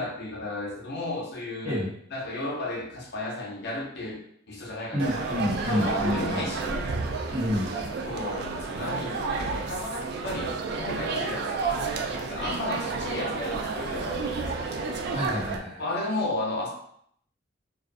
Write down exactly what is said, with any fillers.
っていう方なんですけども、そういう、ええ。なんかヨーロッパで菓子パン屋さんやるっていう人じゃないかうん、うん、うん、と思うんですけど、まあ、こういう会社みたいなとうん。ころですよね。やっぱり、はいはいはいはい。まあ、あれも、あの、